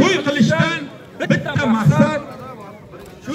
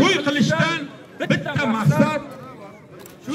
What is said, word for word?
Deutschland bitte Maßstab